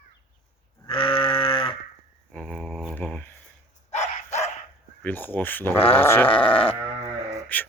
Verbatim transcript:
Oh. Belki koştu da var.